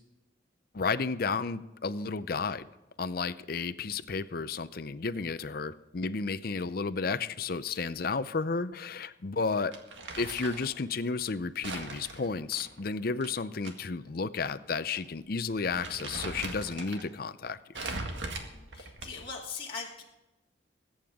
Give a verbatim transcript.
writing down a little guide on like a piece of paper or something and giving it to her, maybe making it a little bit extra so it stands out for her. But if you're just continuously repeating these points, then give her something to look at that she can easily access so she doesn't need to contact you. Yeah, well, see, I